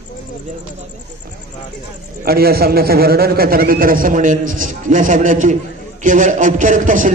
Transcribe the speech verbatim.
आणि या सामन्याचं वर्णन करताना मी खरं असं म्हणेन, या सामन्याची केवळ औपचारिकता